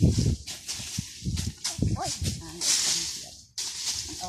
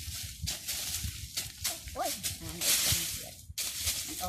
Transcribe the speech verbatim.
โอ้ย